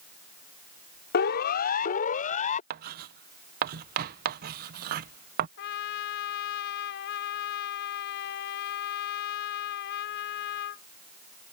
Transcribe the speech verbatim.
(no speech)